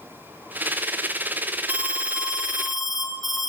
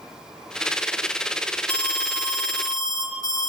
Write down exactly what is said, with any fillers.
(no speech)